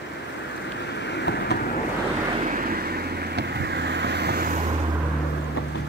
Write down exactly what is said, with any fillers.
(no speech)